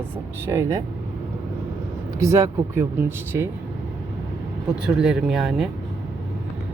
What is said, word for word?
Şöyle. Güzel kokuyor bunun çiçeği. Bu türlerim yani.